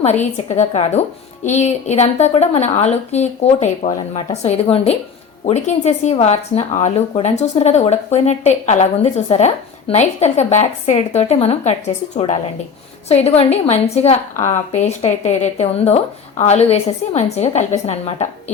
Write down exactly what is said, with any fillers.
మరీ చిక్కగా కాదు. ఈ ఇదంతా కూడా మన ఆలుకి కోట్ అయిపోవాలన్నమాట. సో ఇదిగోండి ఉడికించేసి వార్చిన ఆలు కూడా చూస్తున్నారు కదా, ఉడకపోయినట్టే అలాగుంది చూసారా. నైఫ్ తలక బ్యాక్ సైడ్ తోటి మనం కట్ చేసి చూడాలండి. సో ఇదిగోండి మంచిగా ఆ పేస్ట్ అయితే ఏదైతే ఉందో ఆలు వేసేసి మంచిగా కలిపేసాను అనమాట.